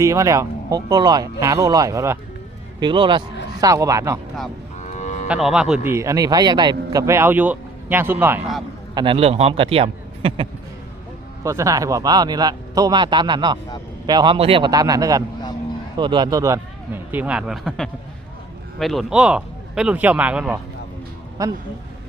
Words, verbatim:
ตีมาแล้วหกโลร้อยหาโลร้อยป่ะถึงโลละเศร้ากว่าบาทเนาะครับกันออกมาพื้นที่อันนี้ไผอยากได้กับไปเอาอยู่ย่างซุปหน่อยอันนั้นเรื่องหอมกระเทียมโฆษณาบอกว่าเอานี่ละโทรมาตามนั้นเนาะไปเอาหอมกระเทียมกับตามนั้นด้วยกันตัวด่วนตัวด่วนนี่ทีมงานมันไปหลุนโอ้ไปหลุนเขี้ยวหมากมันบอกมัน